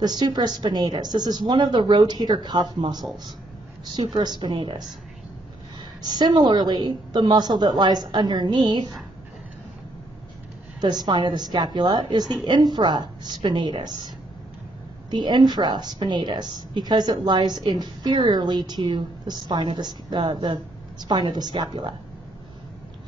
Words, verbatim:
the supraspinatus. This is one of the rotator cuff muscles, supraspinatus. Similarly, the muscle that lies underneath the spine of the scapula is the infraspinatus. The infraspinatus, because it lies inferiorly to the spine of the, uh, the spine of the scapula.